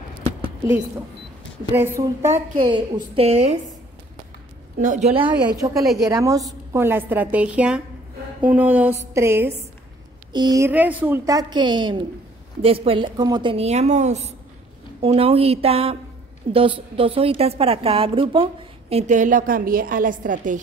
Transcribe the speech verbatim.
Listo. Resulta que ustedes, no, yo les había dicho que leyéramos con la estrategia uno, dos, tres, y resulta que después, como teníamos una hojita, dos, dos hojitas para cada grupo, entonces la cambié a la estrategia.